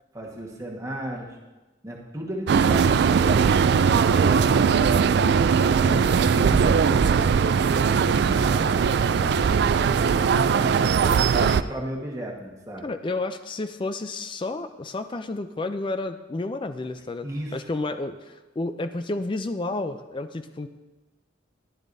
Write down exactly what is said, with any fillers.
fazer os cenários, né? Tudo ele para meu objeto, né, sabe? Cara, eu acho que se fosse só, só a parte do código era mil maravilhas, tá ligado? Acho que eu, o, é porque o visual é o que, tipo,